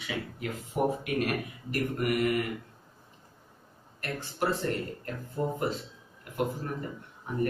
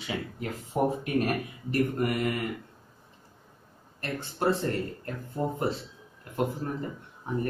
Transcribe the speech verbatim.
F of ടിനെ express ചെയ്ത് F of S F of S എന്ന് വെച്ചാൽ